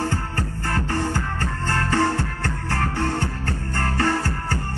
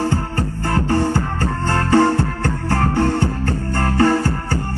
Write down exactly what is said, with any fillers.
(no speech)